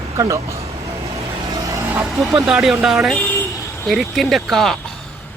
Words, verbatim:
കണ്ടോ, അപ്പൂപ്പൻ താടി ഉണ്ടാകണേ എരിക്കിൻ്റെ കാ.